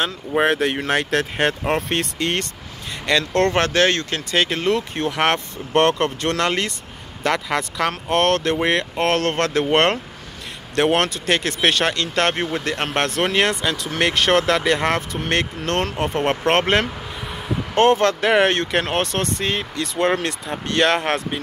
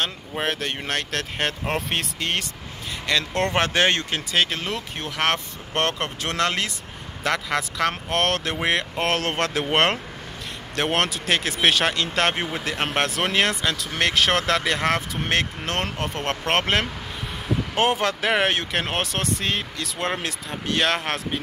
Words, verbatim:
where the United head office is, and over there you can take a look. You have a bulk of journalists that has come all the way all over the world. They want to take a special interview with the Ambazonians and to make sure that they have to make known of our problem. Over there you can also see is where Mister Biya has been